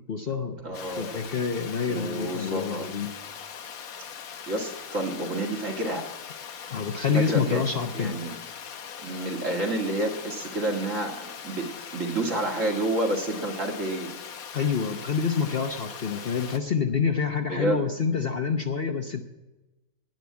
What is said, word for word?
وسهر اه الحكاية نايرة وسهر. دي يا اسطى الاغنيه دي فاجره، أو بتخلي فاجره جسمك بجد يقشعر كده. يعني. من الاغاني اللي هي تحس كده انها بت- بتدوس على حاجه جوه بس انت مش عارف ايه. أيوه بتخلي جسمك يقشعر كده، فاهم؟ تحس إن الدنيا فيها حاجة حلوة بجد بس أنت زعلان شوية، بس